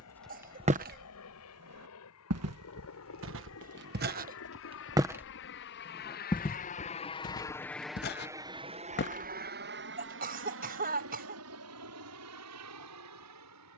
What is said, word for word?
(no speech)